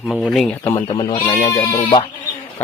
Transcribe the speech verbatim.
menguning ya teman-teman, warnanya agak berubah.